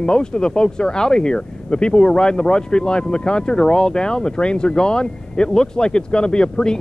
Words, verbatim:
Most of the folks are out of here. The people who were riding the Broad Street line from the concert are all down. The trains are gone. It looks like it's going to be a pretty